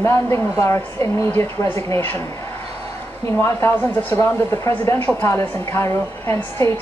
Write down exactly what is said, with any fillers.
demanding Mubarak's immediate resignation. Meanwhile, thousands have surrounded the presidential palace in Cairo and state